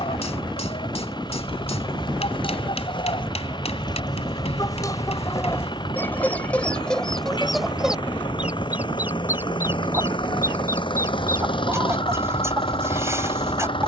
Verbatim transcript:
(no speech)